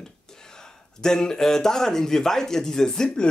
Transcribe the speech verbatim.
Denn äh, daran inwieweit ihr diese simple